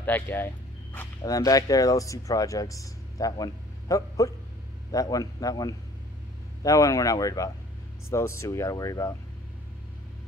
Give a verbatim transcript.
that guy. And then back there, those two projects. That one. Oh, oh, that one, that one. That one we're not worried about. It's those two we got to worry about.